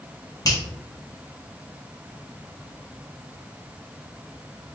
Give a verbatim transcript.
(no speech)